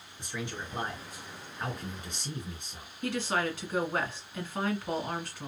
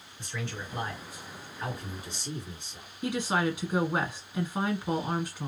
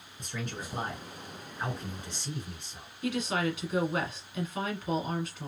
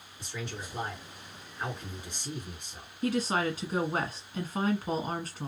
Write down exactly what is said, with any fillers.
The stranger replied, "How can you deceive me so?" He decided to go west and find Paul Armstrong.